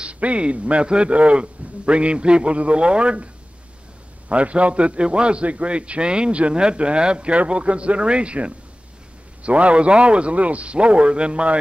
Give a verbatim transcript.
speed method of bringing people to the Lord, I felt that it was a great change and had to have careful consideration. So I was always a little slower than my